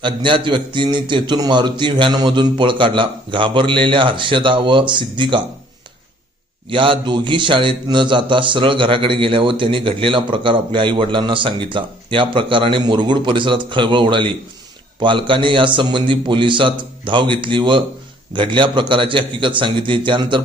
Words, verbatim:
अज्ञात व्यक्तींनी तेथून मारुती व्हॅनमधून पळ काढला. घाबरलेल्या हर्षदा व सिद्धिका या दोघी शाळेत न जाता सरळ घराकडे गेल्या व त्यांनी घडलेला प्रकार आपल्या आई वडिलांना सांगितला. या प्रकाराने मोरगुड परिसरात खळबळ उडाली. पालकाने यासंबंधी पोलिसात धाव घेतली व घडल्या प्रकाराची हकीकत सांगितली. त्यानंतर